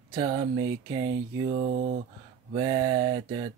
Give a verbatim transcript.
Tell me, can you wear the